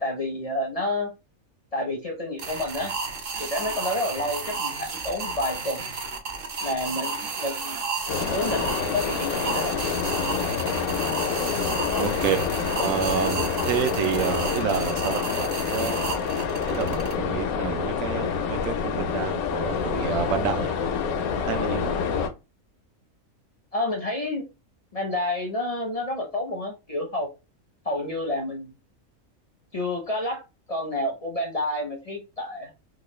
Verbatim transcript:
tại vì uh, nó tại vì theo kinh nghiệm của mình á thì đánh mấy con đó rất là lâu, chắc mình phải tốn vài tuần là mình mình hướng mình có cái kinh nghiệm đó. Ok, ờ, thế thì uh, tức là sau đó tức là mọi người nghĩ những cái những cái khu vực nào thì uh, Van Đài hay là như nào? Ờ, mình thấy Van Đài nó nó rất là tốt luôn á, kiểu hầu hầu như là mình chưa có lắp con nào của Bandai mà thấy tệ.